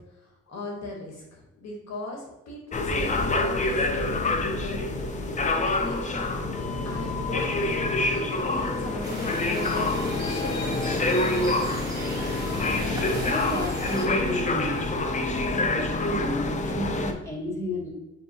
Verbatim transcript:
all the risk because people the unlikely event of an emergency, an alarm will sound. If you hear the ship's alarm, remain calm. Stay where you are. Please sit down and await instructions from the B C Ferries crew. Anything